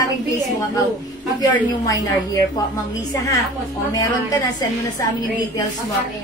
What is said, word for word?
aming Facebook account. If you're new miner here po, Ma'am Lisa ha, o meron ka na, send mo na sa amin yung details mo.